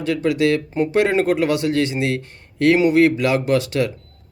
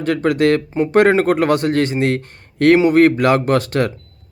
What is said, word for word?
Budget పెడితే ముప్పై రెండు కోట్లు వసూలు చేసింది ఈ మూవీ బ్లాక్ బస్టర్.